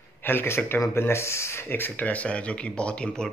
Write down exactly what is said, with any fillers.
health के sector में wellness एक सेक्टर ऐसा है जो कि बहुत ही इम्पोर्टेंट